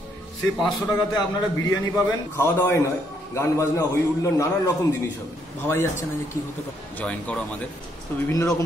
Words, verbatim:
সেই পাঁচশো টাকাতে আপনারা বিরিয়ানি পাবেন, খাওয়া দাওয়াই নয়, গান বাজনা, হই হুল্লোড়, নানান রকম জিনিস হবে। ভাবাই যাচ্ছে না যে কি হতে পারে। জয়েন করো আমাদের, তো বিভিন্ন রকম